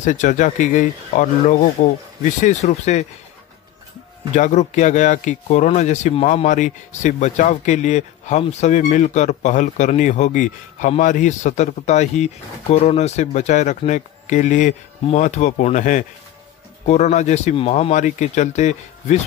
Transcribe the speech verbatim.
से चर्चा की गई और लोगों को विशेष रूप से जागरूक किया गया कि कोरोना जैसी महामारी से बचाव के लिए हम सभी मिलकर पहल करनी होगी। हमारी सतर्कता ही कोरोना से बचाए रखने के लिए महत्वपूर्ण है। कोरोना जैसी महामारी के चलते विश्व